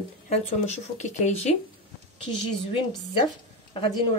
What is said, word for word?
هانتوما شوفوا كي كيجي كيجي زوين بزاف. غادي